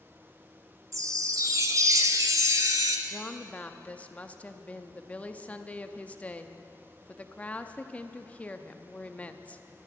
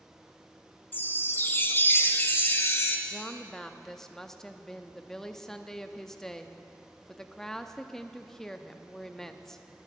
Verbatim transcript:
John the Baptist must have been the Billy Sunday of his day, for the crowds that came to hear him were immense.